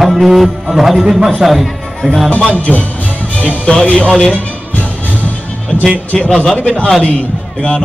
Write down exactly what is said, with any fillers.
Hamid Al-Halidin Masyari dengan Manjo diketuai oleh Encik Cik Razali bin Ali dengan